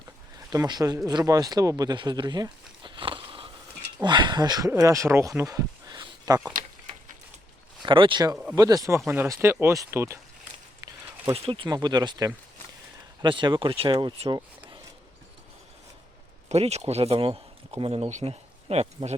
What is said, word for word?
Тому що зрубаю сливу, буде щось друге. Ой, аж, аж рохнув. Так. Коротше, буде сумах в мене рости ось тут. Ось тут сумах буде рости. Зараз я викручаю оцю порічку вже давно, яку мені нужно. Ну як, може